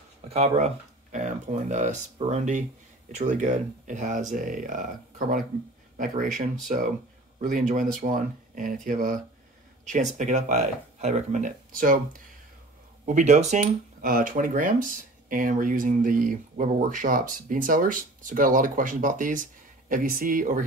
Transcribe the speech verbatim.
Macabre, and I'm pulling the Burundi. It's really good. It has a uh, carbonic maceration, so really enjoying this one. And if you have a chance to pick it up, I highly recommend it. So we'll be dosing uh, twenty grams, and we're using the Weber Workshops bean cellars. So got a lot of questions about these. If you see over here,